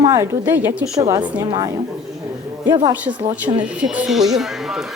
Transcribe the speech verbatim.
Маю людей, я тільки вас знімаю. Я ваші злочини фіксую.